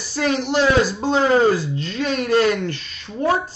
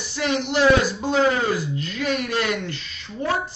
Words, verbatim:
Saint Louis Blues, Jaden Schwartz.